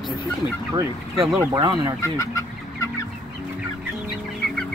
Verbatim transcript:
She can be pretty. She's got a little brown in her too.